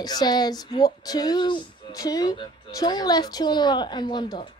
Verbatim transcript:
It says what two, two, two on the left, two on the right, and one dot.